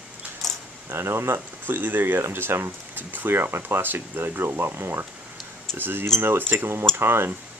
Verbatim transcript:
Now, I know I'm not completely there yet. I'm just having to clear out my plastic that I drilled a lot more. This is, even though it's taking a little more time,